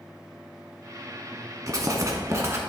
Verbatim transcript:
(no speech)